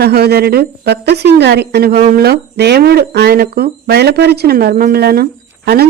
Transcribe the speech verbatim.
సహోదరుడు భక్త సింగారి అనుభవంలో దేవుడు ఆయనకు బయలుపరిచిన మర్మములను అనంత